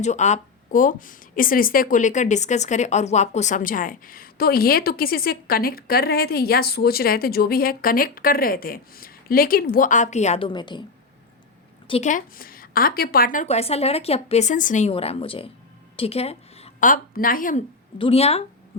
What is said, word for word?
जो आपको इस रिश्ते को लेकर डिस्कस करे और वो आपको समझाए। तो ये तो किसी से कनेक्ट कर रहे थे या सोच रहे थे, जो भी है कनेक्ट कर रहे थे, लेकिन वो आपकी यादों में थे। ठीक है, आपके पार्टनर को ऐसा लग रहा है कि अब पेशेंस नहीं हो रहा है मुझे। ठीक है, अब ना ही हम दुनिया